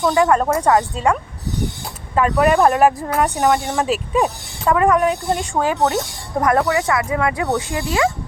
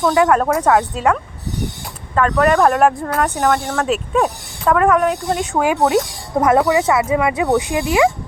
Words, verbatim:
ফোনটায় ভালো করে চার্জ দিলাম। তারপরে আর ভালো লাগছিল না সিনেমা টিনেমা দেখতে, তারপরে ভাবলাম একটুখানি শুয়ে পড়ি। তো ভালো করে চার্জে মার্জে বসিয়ে দিয়ে